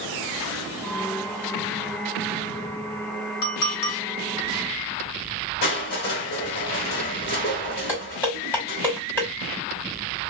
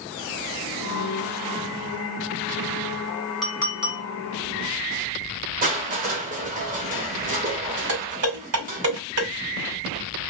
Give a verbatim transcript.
(no speech)